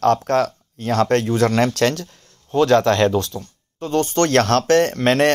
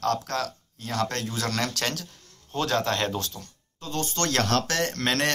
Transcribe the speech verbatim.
आपका यहाँ पे यूज़र नेम चेंज हो जाता है दोस्तों। तो दोस्तों यहाँ पे मैंने